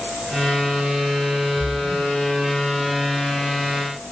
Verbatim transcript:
(no speech)